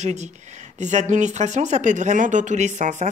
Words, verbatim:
jeudi. Les administrations, ça peut être vraiment dans tous les sens, hein.